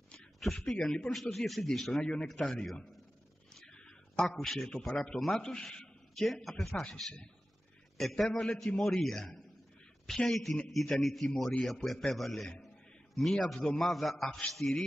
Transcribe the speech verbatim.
Τους πήγαν λοιπόν στο διευθυντή, στον Άγιο Νεκτάριο. Άκουσε το παράπτωμά τους και απεφάσισε. Επέβαλε τιμωρία. Ποια ήταν η τιμωρία που επέβαλε? Μία εβδομάδα αυστηρή